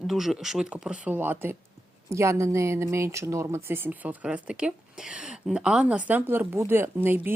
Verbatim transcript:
дуже швидко просувати. Я на неї не меншу норму, це сімсот хрестиків. А на семплер буде найбільше